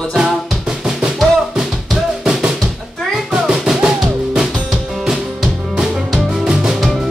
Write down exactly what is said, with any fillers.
time. One, two, three, four.